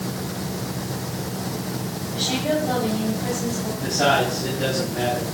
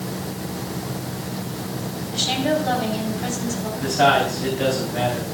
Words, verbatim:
Ashamed of loving in the presence of a Besides, it doesn't matter.